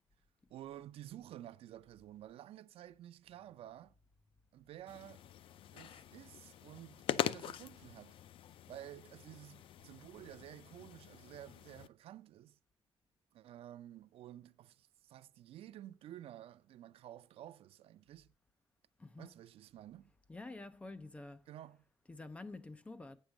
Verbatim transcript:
Und die Suche nach dieser Person, weil lange Zeit nicht klar war, wer es ist und wer das gefunden hat. Weil also dieses Symbol ja sehr ikonisch, also sehr, sehr bekannt ist ähm, und auf fast jedem Döner, den man kauft, drauf ist eigentlich. Mhm. Weißt du, welches ich meine? Ja, ja, voll, dieser, genau. dieser Mann mit dem Schnurrbart.